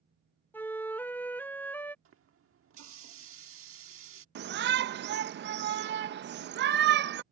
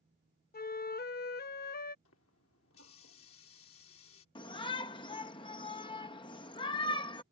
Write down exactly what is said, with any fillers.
(no speech)